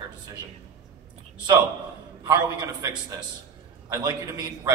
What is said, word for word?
decision. So, how are we going to fix this? I'd like you to meet